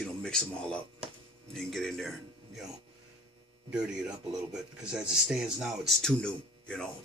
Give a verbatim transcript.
you know, mix them all up. You can get in there and, you know, dirty it up a little bit, because as it stands now, it's too new, you know.